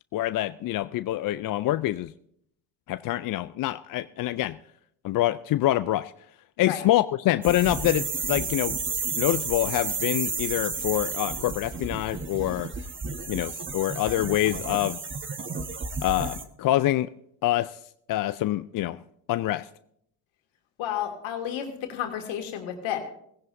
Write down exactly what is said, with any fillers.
where that, you know, people, you know, on work visas have turned, you know, not, and again, I'm broad, too broad a brush, a right. small percent, but enough that it's like, you know, noticeable, have been either for uh, corporate espionage or, you know, or other ways of uh, causing us uh, some, you know, unrest. Well, I'll leave the conversation with this.